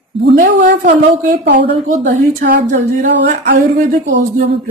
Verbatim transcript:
भुने हुए फलों के पाउडर को दही, छाछ, जलजीरा व आयुर्वेदिक औषधियों में